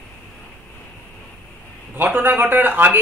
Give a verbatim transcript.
ঘটনা ঘটার আগে